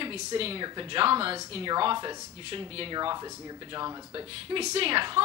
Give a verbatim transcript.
You should be sitting in your pajamas in your office. You shouldn't be in your office in your pajamas, but you can be sitting at home